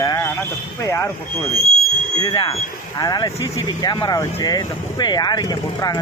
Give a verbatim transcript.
ஆனால் இந்த குப்பையை யார் கொட்டுவது இதுதான். அதனால் சிசிடிவி கேமரா வச்சு இந்த குப்பையை யார் இங்கே கொட்டுறாங்க